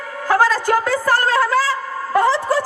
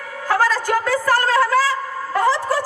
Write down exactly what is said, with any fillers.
हमारा चौबीस साल में हमें बहुत कुछ